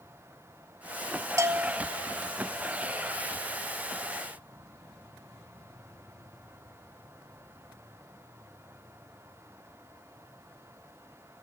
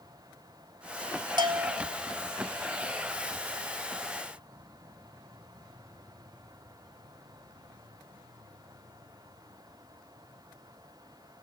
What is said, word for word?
(no speech)